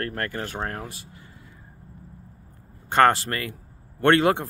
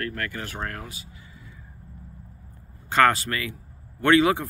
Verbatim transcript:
Making his rounds. Cost me. What are you looking for?